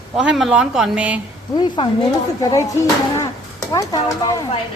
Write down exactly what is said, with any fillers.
ว่าให้มันร้อนก่อนเมย์เฮ้ยฝั่งนี้รู้สึกจะได้ที่นะว่ายตามแม่